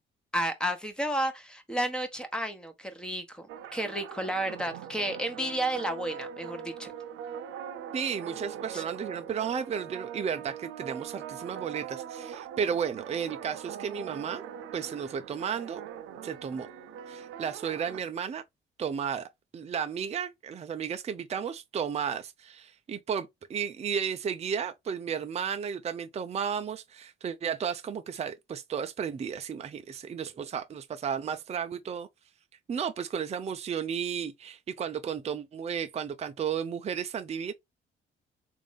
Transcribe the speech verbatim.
A- Así se va la noche. Ay, no, qué rico, qué rico, la verdad. Qué envidia de la buena, mejor dicho. Sí, muchas personas dijeron, pero ay, pero yo-". Y verdad que tenemos hartísimas boletas. Pero bueno, el caso es que mi mamá, pues se nos fue tomando, se tomó. La suegra de mi hermana, tomada. La amiga, las amigas que invitamos, tomadas. Y, por, y, y enseguida, pues mi hermana y yo también tomábamos. Entonces ya todas como que, sa- pues todas prendidas, imagínense. Y nos, posa- nos pasaban más trago y todo. No, pues con esa emoción y, y cuando contó, eh, cuando cantó Mujeres tan Divinas.